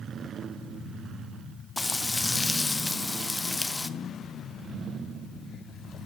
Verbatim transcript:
(no speech)